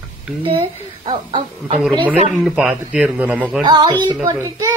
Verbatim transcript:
ரொம்ப நேரம் நின்னு பாத்துட்டே இருந்தோம். நமக்கு